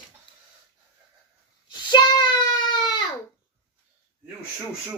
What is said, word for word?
Show! You shoo shoo.